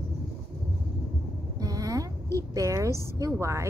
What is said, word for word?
And he bears a wife.